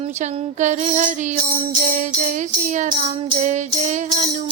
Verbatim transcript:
Shankar Hari Om. Jai Jai Siya Ram, Jai Jai Hanuman.